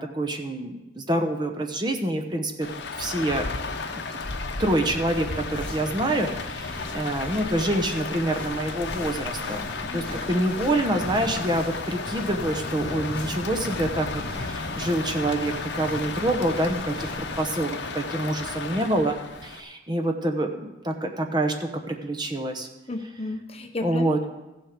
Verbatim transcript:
такой очень здоровый образ жизни. И, в принципе, все трое человек, которых я знаю, э, ну, это женщины примерно моего возраста. То есть как-то невольно, знаешь, я вот прикидываю, что, ой, ну ничего себе, так вот жил человек, никого не трогал, да, никаких предпосылок к таким ужасам не было. И вот э, так- такая штука приключилась. Мгм. Я прям Вот.